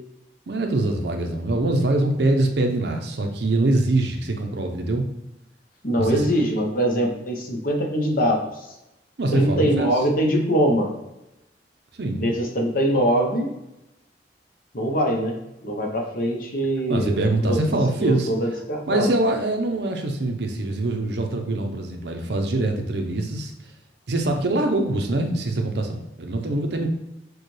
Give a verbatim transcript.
Mas não é todas as vagas, não. Algumas vagas o pede, eles pedem lá, só que não exige que você comprove, entendeu? Não Você, exige, mas, por exemplo, tem cinquenta candidatos, você fala, trinta e nove tem diploma. Sim. Desses trinta e nove, não vai, né? Não vai pra frente. Mas você perguntar, você fala, fez. Mas eu, eu não acho assim empecilho. Você viu o Jovem Tranquilão, por exemplo, lá ele faz direto entrevistas, e você sabe que ele largou o curso, né? De ciência da computação. Ele não tem nunca terminou.